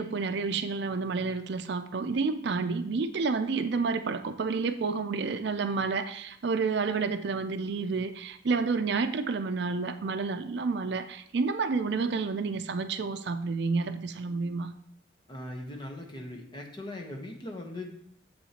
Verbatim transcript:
போய் நெறைய விஷயங்கள வந்து மழை நேரத்தில சாப்பிட்டோம். இதையும் தாண்டி வீட்டில வந்து எந்த மாரி பழக்கம்? இப்ப வெளியிலயே போக முடியாது. நல்ல மழை, ஒரு அலுவலகத்தில வந்து லீவு, இல்ல வந்து ஒரு ஞாயிற்றுக்கிழமை நாள்ல மழை, நல்ல மழை. எந்த மாதிரி உணவுகள் வந்து நீங்க சமைச்சோ சாப்பிடுவீங்க? அத பத்தி சொல்ல முடியுமா? ஆ இது நல்ல கேள்வி. ஆக்சுவலா எங்க வீட்ல வந்து